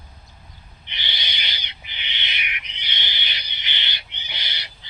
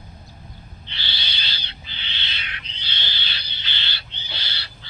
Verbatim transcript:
(no speech)